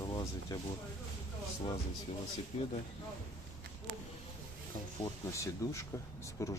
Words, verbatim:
Залазить або слазить с велосипеда. Комфортная сидушка с пружиной.